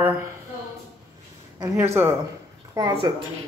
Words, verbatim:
And here's a closet